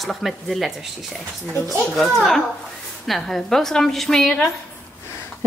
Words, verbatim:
slag met de letters die ze heeft. Die wil op de boterham. Nou, gaan we boterhammetjes smeren.